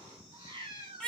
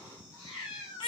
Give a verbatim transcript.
(no speech)